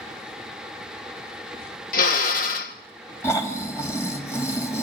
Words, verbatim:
(no speech)